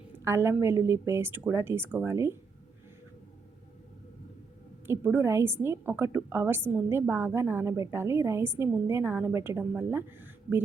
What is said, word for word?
అల్లం వెల్లుల్లి పేస్ట్ కూడా తీసుకోవాలి. ఇప్పుడు రైస్ని ఒక టూ అవర్స్ ముందే బాగా నానబెట్టాలి. రైస్ని ముందే నానబెట్టడం వల్ల